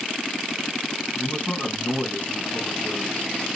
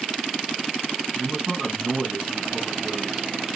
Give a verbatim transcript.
You must not annoy if you probably